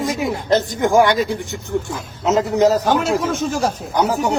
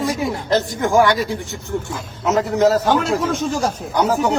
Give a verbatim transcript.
meeting না এলসিপি হওয়ার আগে কিন্তু চুপ ছিল আমরা কিন্তু মেলায় সামনে কোনো সুযোগ আছে আমরা